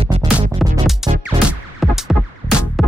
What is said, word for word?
(no speech)